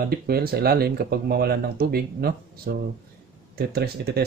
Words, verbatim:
deep well sa ilalim kapag mawalan ng tubig, no? So, titest, ititest